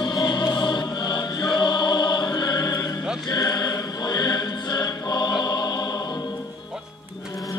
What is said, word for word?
Tak.